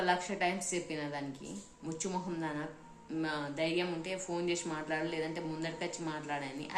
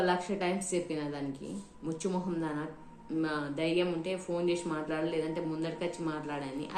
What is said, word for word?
లక్ష times చెప్పిన దానికి ముచ్చుమొహం దాన ధైర్యం ఉంటే ఫోన్ చేసి మాట్లాడాలి, లేదంటే ముందరికి వచ్చి మాట్లాడని.